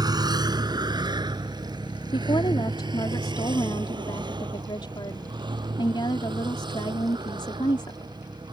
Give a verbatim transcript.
Before they left, Margaret stole round to the back of the vicarage garden and gathered a little straggling piece of honeysuckle.